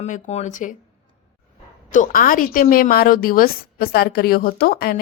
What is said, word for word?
તમે કોણ છે। તો આ રીતે મેં મારો દિવસ પસાર કર્યો હતો અને